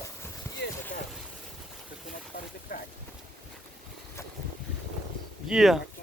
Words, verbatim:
Є.